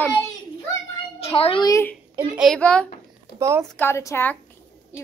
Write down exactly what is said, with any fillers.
Um, Charlie and Ava both got attacked.